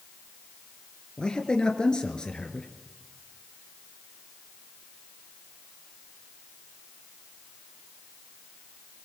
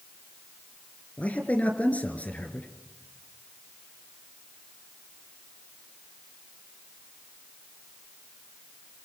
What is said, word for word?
Why have they not done so? Said Herbert.